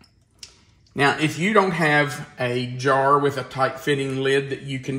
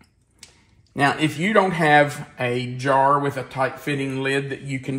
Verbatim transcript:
Now, if you don't have a jar with a tight fitting lid that you can